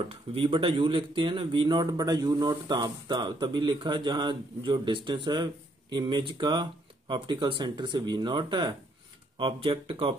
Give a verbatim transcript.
we बटा you लिखते हैं ना, वी नॉट बटा यू नॉट तभी लिखा जहां जो डिस्टेंस है इमेज का ऑप्टिकल सेंटर से वी नॉट है, ऑब्जेक्ट का